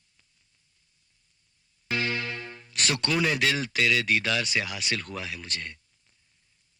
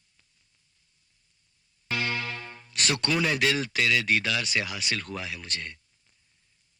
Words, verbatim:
सुकून दिल तेरे दीदार से हासिल हुआ है मुझे,